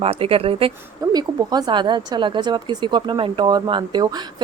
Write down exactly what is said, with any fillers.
बातें कर रहे थे। तो मेरे को बहुत ज़्यादा अच्छा लगा जब आप किसी को अपना मेंटोर मानते हो।